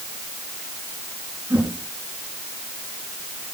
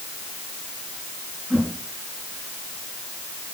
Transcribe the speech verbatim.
(no speech)